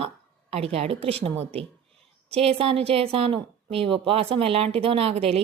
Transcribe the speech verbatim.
అడిగాడు కృష్ణమూర్తి. చేశాను చేశాను మీ ఉపవాసం ఎలాంటిదో నాకు తెలియదు